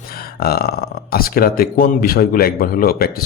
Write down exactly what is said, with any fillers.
আজকে রাতে কোন বিষয়গুলো একবার হলেও প্র্যাকটিস